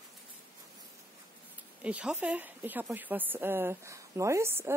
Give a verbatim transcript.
Ich hoffe, ich habe euch was äh, Neues äh,